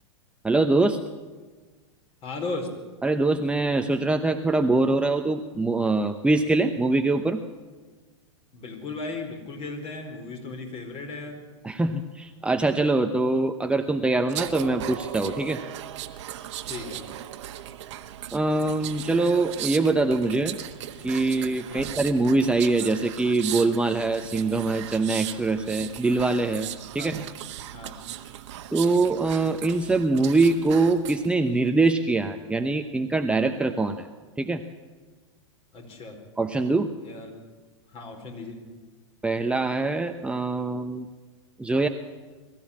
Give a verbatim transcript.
Hello दोस्त। हाँ दोस्त। अरे दोस्त, मैं सोच रहा था कि थोड़ा बोर हो रहा हूँ तो क्विज खेले मूवी के ऊपर। बिल्कुल भाई, बिल्कुल खेलते हैं। मूवीज तो मेरी फेवरेट है यार। अच्छा चलो, तो अगर तुम तैयार हो ना तो मैं पूछता हूँ, ठीक है। ठीक है। अम, चलो, ये बता दो मुझे कि कई सारी मूवीज आई है, जैसे कि गोलमाल है, सिंघम है, चेन्नई एक्सप्रेस है, दिलवाले है, ठीक है। तो अ, इन सब मूवी को किसने निर्देश किया है, यानी इनका डायरेक्टर कौन है, ठीक है। अच्छा। ऑप्शन दो। यार, हाँ ऑप्शन दीजिए। पहला है अम, जोया